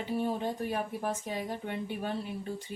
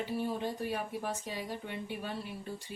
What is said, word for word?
नहीं हो रहा है तो ये आपके पास क्या आएगा ट्वेंटी वन इंटू थ्री